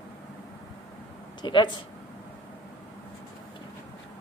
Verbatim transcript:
ঠিক আছে।